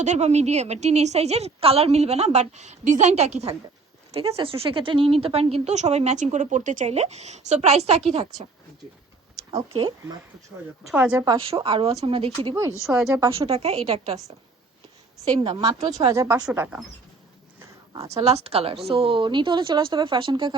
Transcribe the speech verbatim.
ওদের বা medium teenage সাইজের কালার মিলবে না, বাট ডিজাইনটা একই থাকবে, ঠিক আছে? সো সেক্ষেত্রে নিয়ে নিতে পারেন কিন্তু সবাই ম্যাচিং করে পড়তে চাইলে। সো প্রাইসটা একই থাকছে, ওকে, ছয় হাজার পাঁচশো। আরও আছে আমরা দেখিয়ে দিব, এই যে ছয় হাজার পাঁচশো টাকা, এটা একটা আছে সেম দাম, মাত্র ছয় হাজার পাঁচশো টাকা। আচ্ছা, লাস্ট কালার। সো নিতে হলে চলে আসতে হবে ফ্যাশন কা